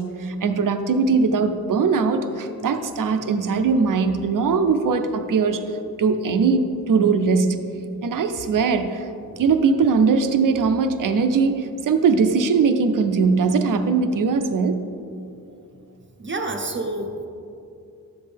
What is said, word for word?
And productivity without burnout, that starts inside your mind long before it appears to any to-do list. And I swear, you know, people underestimate how much energy simple decision making consume. Does it happen with you as well? Yeah, so